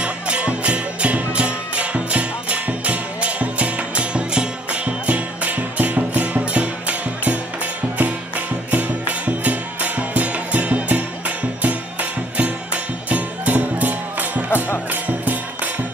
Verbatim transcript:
Ha ha.